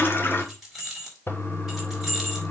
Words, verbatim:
(no speech)